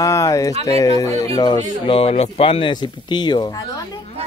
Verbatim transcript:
Ah, este, los, los, los panes y pitillos. ¿A dónde?